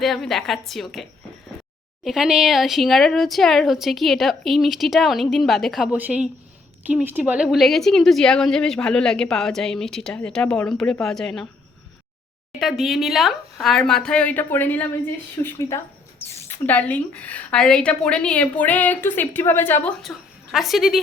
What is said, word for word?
আমি দেখাচ্ছি ওকে। এখানে সিঙ্গারা রয়েছে আর হচ্ছে কি এটা এই মিষ্টিটা অনেক দিন বাদে খাবো, সেই কি মিষ্টি বলে ভুলে গেছি, কিন্তু জিয়াগঞ্জে বেশ ভালো লাগে, পাওয়া যায় এই মিষ্টিটা, যেটা বহরমপুরে পাওয়া যায় না। এটা দিয়ে নিলাম আর মাথায় ওইটা পরে নিলাম, এই যে সুস্মিতা ডার্লিং, আর এইটা পরে নিয়ে পরে একটু সেফটিভাবে যাবো। আসছি দিদি।